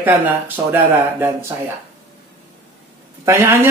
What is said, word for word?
karena saudara dan saya. Pertanyaannya,